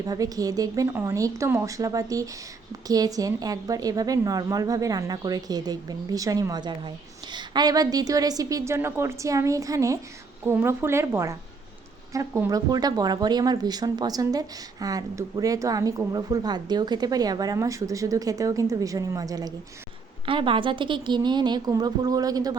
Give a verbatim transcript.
এভাবে খেয়ে দেখবেন। অনেক তো মশলাপাতি খেয়েছেন, একবার এভাবে নর্মালভাবে রান্না করে খেয়ে দেখবেন, ভীষণই মজার হয়। আর এবার দ্বিতীয় রেসিপির জন্য করছি আমি এখানে কুমড়ো ফুলের বড়া। আর কুমড়ো ফুলটা বরাবরই আমার ভীষণ পছন্দের। আর দুপুরে তো আমি কুমড়ো ফুল ভাত দিয়েও খেতে পারি, আবার আমার শুধু শুধু খেতেও কিন্তু ভীষণই মজা লাগে। আর বাজার থেকে কিনে এনে কুমড়ো ফুলগুলো কিন্তু